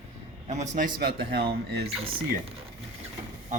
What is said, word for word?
And what's nice about the helm is the seating.